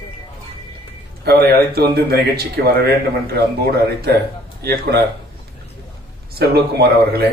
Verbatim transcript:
அவரை அழைத்து வந்து இந்த நிகழ்ச்சிக்கு வர வேண்டும் என்று அன்போடு அழைத்த இயக்குனர் செல்வகுமார் அவர்களே,